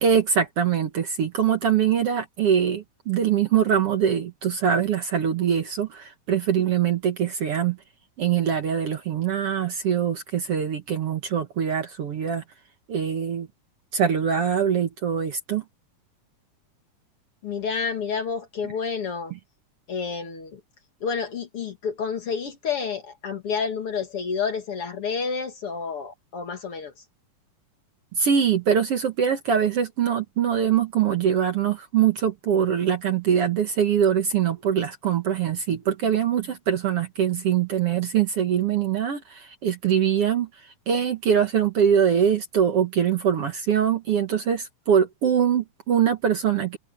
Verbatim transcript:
Exactamente, sí. Como también era eh, del mismo ramo de, tú sabes, la salud y eso, preferiblemente que sean en el área de los gimnasios, que se dediquen mucho a cuidar su vida eh, saludable y todo esto. Mirá, mirá vos, qué bueno. Em, y bueno, ¿y, y c- conseguiste ampliar el número de seguidores en las redes o, o más o menos? Sí, pero si supieras que a veces no, no debemos como llevarnos mucho por la cantidad de seguidores, sino por las compras en sí, porque había muchas personas que sin tener, sin seguirme ni nada, escribían, eh, quiero hacer un pedido de esto o quiero información, y entonces por un, una persona